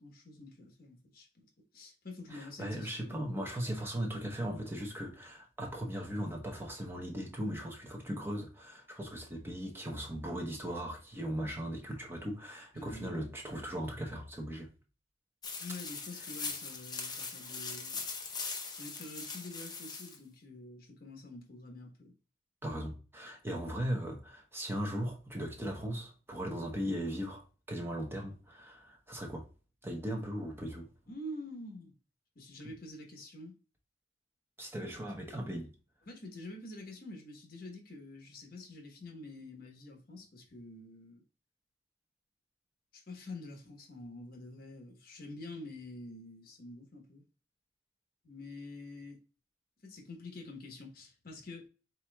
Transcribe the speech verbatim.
grand chose non plus à faire en fait, je sais pas trop. Après, il faut que je me Bah, renseigne, c'est je sûr. sais pas, moi je pense qu'il y a forcément des trucs à faire en fait, c'est juste que à première vue on n'a pas forcément l'idée et tout, mais je pense qu'une fois que tu creuses, je pense que c'est des pays qui en sont bourrés d'histoire, qui ont machin, des cultures et tout, et qu'au final tu trouves toujours un truc à faire, c'est obligé. Ouais, donc je pense que ouais, ça, ça va faire des... ça va être euh, le plus des voyages possible, donc euh, je vais commencer à m'en programmer un peu. T'as raison. Et en vrai, euh, si un jour tu dois quitter la France pour aller dans un pays et y vivre quasiment à long terme, ça serait quoi? T'as idée un peu ou pas du tout? Hmm, Je me suis jamais posé la question. Si t'avais le choix avec un pays. En fait, je m'étais jamais posé la question, mais je me suis déjà dit que je sais pas si j'allais finir mes... ma vie en France parce que je suis pas fan de la France en, en vrai de vrai. J'aime bien, mais ça me gonfle un peu. Mais en fait, c'est compliqué comme question parce que